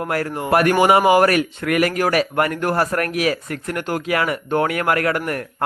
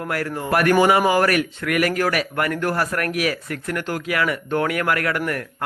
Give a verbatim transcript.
പതിമൂന്നാം ഓവറിൽ ശ്രീലങ്കയുടെ വനിന്ദു ഹസരംഗയെ സിക്സിന് തൂക്കിയാണ് ധോണിയെ മറികടന്ന്